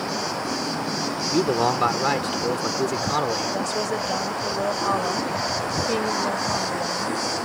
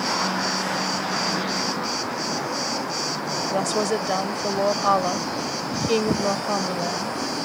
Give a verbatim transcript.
Thus was it done for Lord Allah, King of Northumberland,